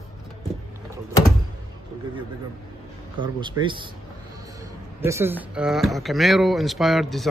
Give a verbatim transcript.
Will give you a bigger cargo space. This is uh, a Camaro inspired design.